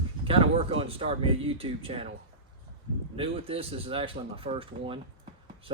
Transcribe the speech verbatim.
kind of work on to start me a YouTube channel. New with this, this is actually my first one.